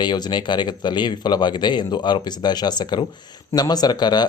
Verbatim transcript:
ಯೋಜನೆ ಕಾರ್ಯಗತದಲ್ಲಿ ವಿಫಲವಾಗಿದೆ ಎಂದು ಆರೋಪಿಸಿದ ಶಾಸಕರು, ನಮ್ಮ ಸರ್ಕಾರ